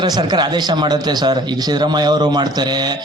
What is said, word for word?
ಸರ್ಕಾರ ಆದೇಶ ಮಾಡುತ್ತೆ ಸರ್. ಈಗ ಸಿದ್ದರಾಮಯ್ಯ ಅವರು ಮಾಡ್ತಾರೆ,